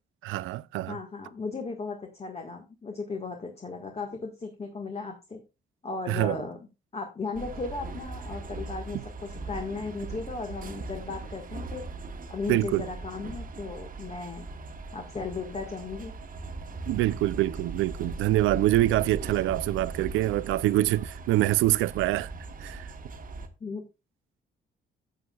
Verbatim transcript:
हाँ, हाँ, हाँ, हाँ, हाँ। हाँ, मुझे भी बहुत अच्छा लगा, मुझे भी बहुत अच्छा लगा, काफ़ी कुछ सीखने को मिला आपसे और हाँ, अ, आप ध्यान रखिएगा अपना और परिवार में सबको शुभकामनाएँ दीजिएगा और हम जल्द बात करते हैं फिर। अभी मुझे बिल्कुल, ज़रा काम है, तो मैं आपसे अलविदा चाहूँगी। बिल्कुल, बिल्कुल, बिल्कुल। धन्यवाद, मुझे भी काफ़ी अच्छा लगा आपसे बात करके और काफ़ी कुछ मैं महसूस कर पाया। हुँ।